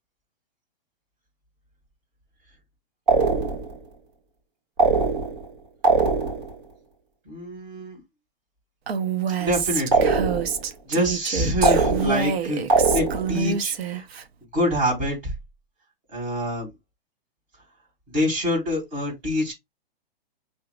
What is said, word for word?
Mm, A West Definitely. Coast Just D J like Trey they teach exclusive. good habit, uh, they should uh, teach